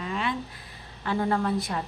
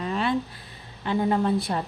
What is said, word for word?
And ano naman siya,